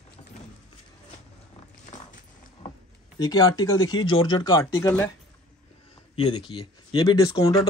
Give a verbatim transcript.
एक आर्टिकल देखिए, जॉर्जेट का आर्टिकल है, ये देखिए, ये भी डिस्काउंटेड